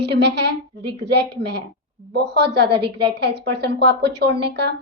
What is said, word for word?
में है, रिग्रेट में है, बहुत ज्यादा रिग्रेट है इस पर्सन को आपको छोड़ने का।